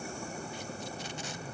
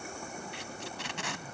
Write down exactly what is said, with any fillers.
(no speech)